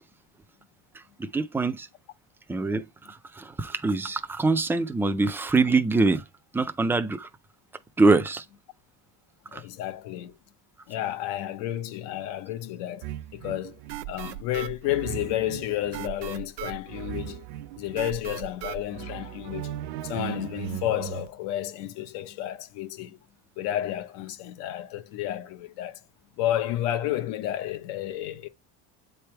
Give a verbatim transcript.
The key point in rape is consent must be freely given, not under du- duress. Exactly. Yeah, I agree with you. I agree to that because um, rape, rape is a very serious violent crime in which it's a very serious and violent crime in which someone is being forced or coerced into sexual activity without their consent. I totally agree with that. But you agree with me that a, a,